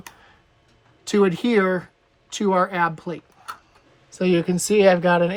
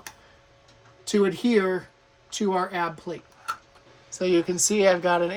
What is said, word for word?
to adhere to our ab plate. So you can see I've got an